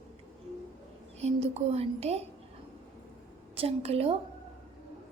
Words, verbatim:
ఎందుకు అంటే చంకలో